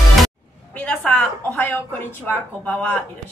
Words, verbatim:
皆さんおはようこんにちはこんばんはいらっしゃい。